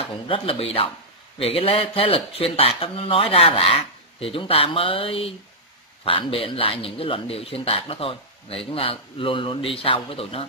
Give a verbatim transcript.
cũng rất là bị động, vì cái thế lực xuyên tạc đó, nó nói ra rã thì chúng ta mới phản biện lại những cái luận điệu xuyên tạc đó thôi, để chúng ta luôn luôn đi sau với tụi nó.